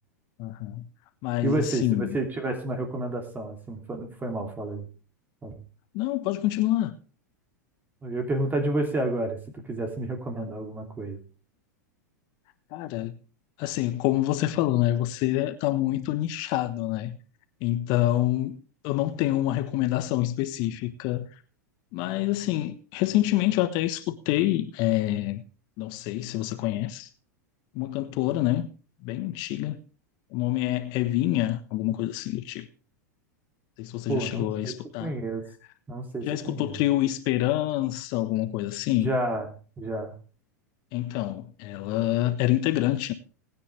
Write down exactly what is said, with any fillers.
Aham. E Mas você, se assim, você tivesse uma recomendação, assim, foi, foi mal, fala aí. Fala. não, pode continuar. Eu ia perguntar de você agora, se tu quisesse me recomendar alguma coisa. Cara, assim, como você falou, né? Você tá muito nichado, né? Então, eu não tenho uma recomendação específica. Mas, assim, recentemente eu até escutei, é, não sei se você conhece, uma cantora, né? Bem antiga. O nome é Evinha, alguma coisa assim do tipo. Não sei se você já Pô, não chegou a sei se eu escutar. conheço. Não sei Já se eu escutou o conheço. trio Esperança, alguma coisa assim? Já, já. Então, ela era integrante,